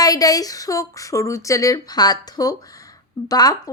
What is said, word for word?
fried rice হোক, সরু চালের ভাত হোক বা